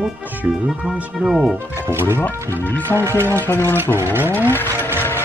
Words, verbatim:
中間車両。これはいい体験の車両だぞ。